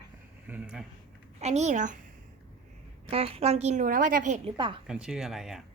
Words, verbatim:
อันนี้เหรอนะลองกินดูนะว่าจะเผ็ดหรือเปล่ากันชื่ออะไรอ่ะ